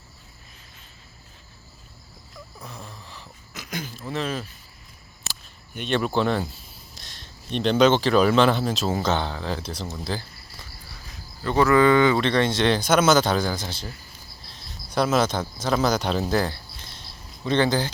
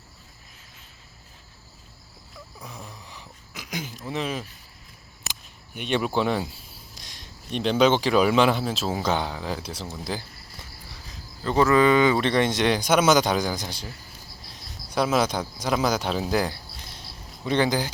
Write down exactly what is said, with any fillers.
어, 오늘 얘기해 볼 거는 이 맨발 걷기를 얼마나 하면 좋은가에 대해서인 건데, 요거를 우리가 이제 사람마다 다르잖아. 사실 사람마다 다, 사람마다 다른데 우리가 근데